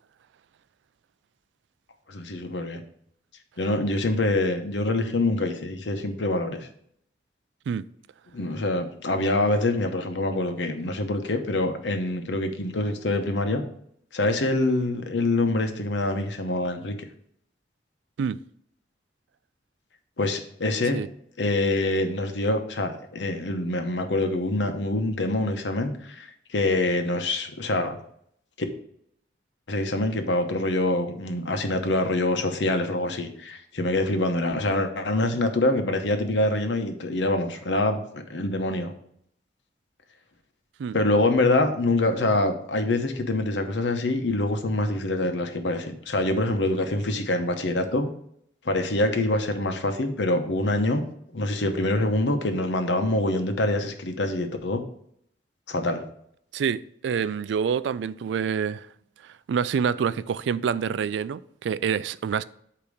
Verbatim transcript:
Pues así, súper bien. Yo, no- yo siempre, yo religión nunca hice, hice siempre valores. Mm. O sea, había a veces, mira, por ejemplo, me acuerdo que, no sé por qué, pero en creo que quinto o sexto de primaria, ¿sabes el, el hombre este que me daba a mí que se llamaba Enrique? Mm. Pues Sí. ese eh, nos dio, o sea, eh, el- me, me acuerdo que hubo, una- hubo un tema, un examen, que nos, o sea, que ese examen que para otro rollo, mm, asignatura rollo sociales o algo así, yo me quedé flipando, era, o sea, era una asignatura que parecía típica de relleno y, y era, vamos, era el demonio. Pero Mm. luego en verdad nunca, o sea, hay veces que te metes a cosas así y luego son más difíciles de las que parecen. O sea, yo por ejemplo, educación física en bachillerato parecía que iba a ser más fácil, pero hubo un año, no sé si el primero o el segundo, que nos mandaban mogollón de tareas escritas y de todo. Fatal. Sí, em, yo también tuve una asignatura que cogí en plan de relleno, que es una